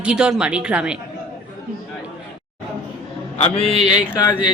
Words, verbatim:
গিদরমারি গ্রামে। আমি এই কাজ